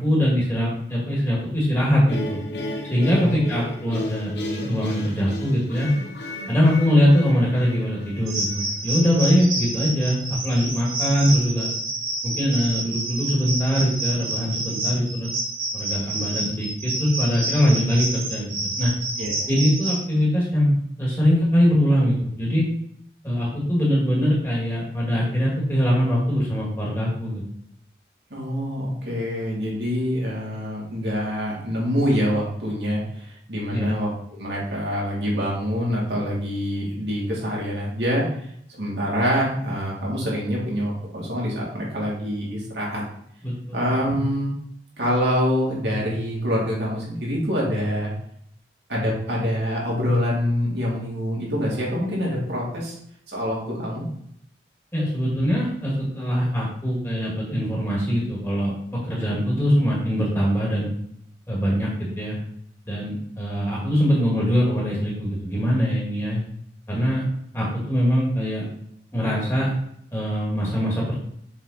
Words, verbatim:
aku dan istirahat, apa istirahat itu istirahat gitu. Sehingga ketika aku keluar dari ruangan kerjaku gitu ya, kadang aku ngeliat tuh oh mereka lagi pada tidur gitu. Ya udah paling gitu aja, aku lanjut makan terus juga mungkin uh, duduk-duduk sebentar gitu ya, rebahan sebentar gitu, terus meregangkan badan sedikit, terus pada akhirnya lanjut lagi kerja gitu. Nah yeah. ini tuh aktivitas yang uh, sering kali berulang gitu. Jadi uh, aku tuh bener-bener kayak pada akhirnya tuh kehilangan waktu bersama keluarga aku gitu. Oh, oke. Jadi, eee, nggak nemu ya waktunya, di mana Iya, waktu mereka lagi bangun atau lagi di keseharian aja, sementara, eee, kamu seringnya punya waktu kosong di saat mereka lagi istirahat. betul. Mmm, Kalau dari keluarga kamu sendiri itu ada ada ada obrolan yang menyinggung itu nggak sih? Atau mungkin ada protes soal waktu kamu? Ya sebetulnya, eee, setelah aku kayak dapat informasi gitu kalau pekerjaanku tuh semakin bertambah dan, eee, banyak gitu ya, dan, eee, aku tuh sempet ngobrol juga kepada istriku gitu, "Gimana ya ini ya?" Karena aku tuh memang kayak ngerasa, eee, masa-masa per